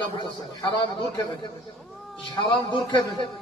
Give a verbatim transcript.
حرام دور كذا، حرام دور كذا.